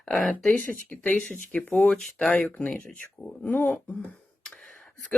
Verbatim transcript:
трішечки-трішечки почитаю книжечку. Ну,